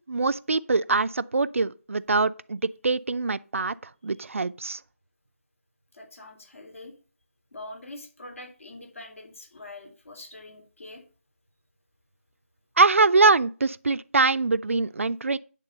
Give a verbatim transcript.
Most people are supportive without dictating my path, which helps. That sounds healthy. Boundaries protect independence while fostering care. I have learned to split time between mentoring